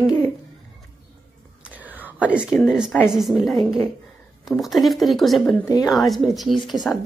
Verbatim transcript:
और इसके अंदर स्पाइसेस मिलाएंगे तो मुख्तलिफ तरीक़ों से बनते हैं। आज मैं चीज़ के साथ